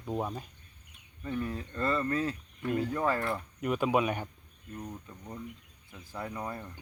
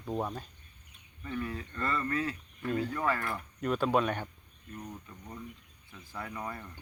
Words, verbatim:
บัวไหมไม่มีเออมีมีย่อยเหรออยู่ตำบลอะไรครับอยู่ตำบลสันทรายน้อย